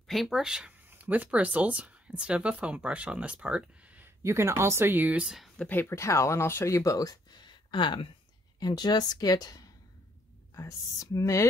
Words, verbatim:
paintbrush with bristles instead of a foam brush on this part. You can also use the paper towel, and I'll show you both, um, and just get a smidge